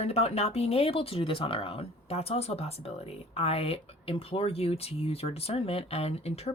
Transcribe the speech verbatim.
about not being able to do this on their own. That's also a possibility. I implore you to use your discernment and interpret